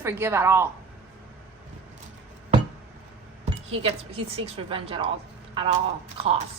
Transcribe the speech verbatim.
forgive at all. He gets he seeks revenge at all at all costs.